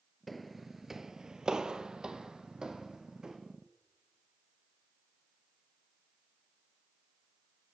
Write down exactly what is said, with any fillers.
(no speech)